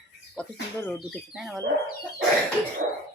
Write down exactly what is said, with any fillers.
কত সুন্দর রোদ উঠেছে, তাই না বলো?